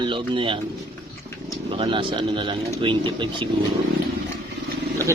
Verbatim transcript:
Loob na yan, baka nasa ano na lang yan, twenty-five siguro.